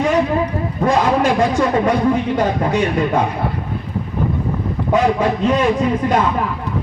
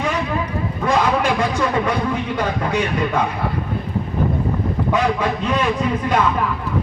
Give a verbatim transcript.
वो अपने बच्चों को मजदूरी की तरफ धकेल देता है और ये सिलसिला